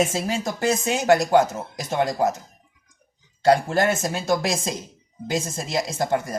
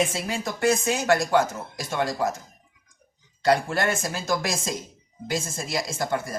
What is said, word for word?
El segmento P C vale cuatro, esto vale cuatro. Calcular el segmento B C. B C sería esta parte de